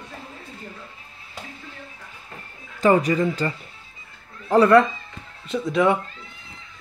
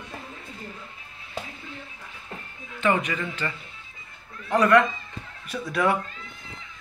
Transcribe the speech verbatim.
Told you, didn't I? Oliver, shut the door.